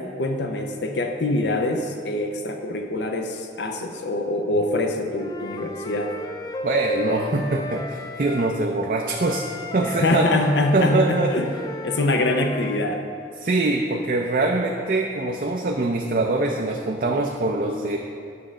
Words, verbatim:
cuéntame, este, ¿qué actividades eh, extracurriculares haces o, o- o ofrece tu, tu universidad? Bueno, irnos de borrachos. O sea, Es una gran actividad. sí, porque realmente como somos administradores y nos juntamos con los de